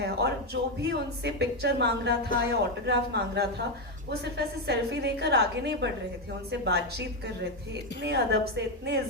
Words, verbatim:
और जो भी उनसे पिक्चर मांग रहा था या ऑटोग्राफ मांग रहा था वो सिर्फ ऐसे सेल्फी देकर आगे नहीं बढ़ रहे थे, उनसे बातचीत कर रहे थे इतने अदब से, इतने